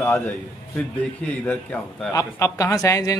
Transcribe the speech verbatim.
आ जाइए, फिर देखिए इधर क्या होता है। आप आप कहाँ से आए?